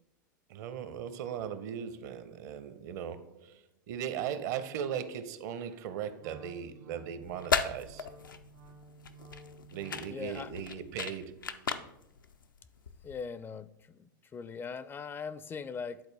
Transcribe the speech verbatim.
Oh, that's a lot of views, man, and you know, they, I, I feel like it's only correct that they that they monetize. They they Yeah, get I, they get paid. yeah, no, tr- truly, and I am seeing like